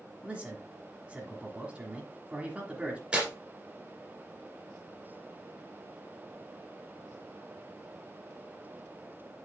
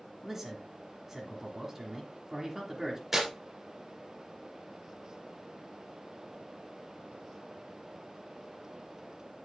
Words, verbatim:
Listen, said Popopo sternly, for he felt the birds